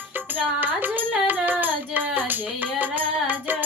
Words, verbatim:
రాజుల రాజా జయ రాజా